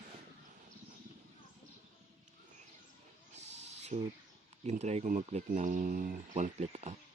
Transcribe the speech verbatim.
So, in-try ko mag-click ng one click up.